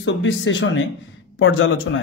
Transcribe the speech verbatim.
চব্বিশ সেশনে পর্যালোচনায়